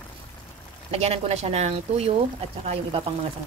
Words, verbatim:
Lagyanan ko na siya ng tuyo at saka yung iba pang mga sangkap.